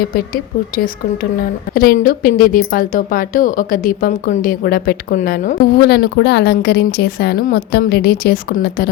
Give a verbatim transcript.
పెట్టి పూజ చేసుకుంటున్నాను. రెండు పిండి దీపాలతో పాటు ఒక దీపం కుండి కూడా పెట్టుకున్నాను. పువ్వులను కూడా అలంకరించేశాను. మొత్తం రెడీ చేసుకున్న తర్వాత